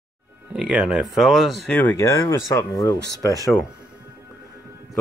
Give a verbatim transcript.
There you go now fellas, here we go with something real special.